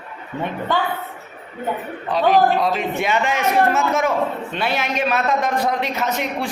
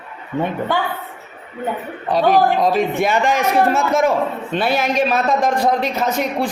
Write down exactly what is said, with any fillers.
नहीं बस अभी अभी ज्यादा एक्सक्यूज मत करो, नहीं आएंगे माथा दर्द सर्दी खांसी कुछ